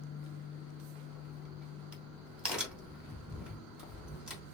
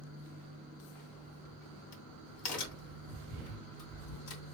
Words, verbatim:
(no speech)